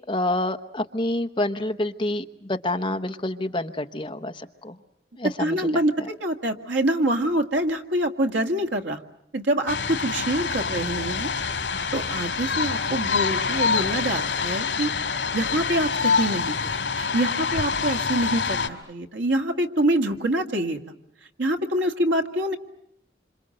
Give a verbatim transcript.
अ, अपनी वल्नरेबिलिटी बताना बिल्कुल भी बंद कर दिया होगा सबको, ऐसा बताना मुझे बंद लगता पता है। है क्या होता है? फ़ायदा वहाँ होता है जहाँ कोई आपको जज नहीं कर रहा। जब आप कुछ शेयर कर रहे हैं, तो आगे से आपको बोलता बोला जाता है कि यहाँ पे आप सही नहीं थे। यहाँ पे आपको ऐसे नहीं करना चाहिए था। यहाँ पे तुम्हें झुकना चाहिए था। यहाँ पे तुमने उसकी बात क्यों नहीं